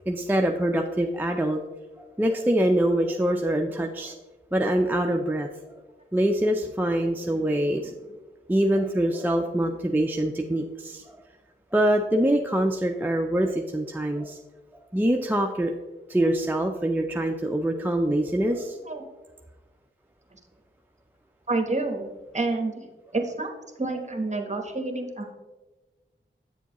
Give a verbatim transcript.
instead of productive adult. Next thing I know, my chores are untouched, but I'm out of breath. Laziness finds a way, even through self motivation techniques. But the mini concerts are worth it sometimes. Do you talk your, to yourself when you're trying to overcome laziness? I do. And it's not like I'm negotiating a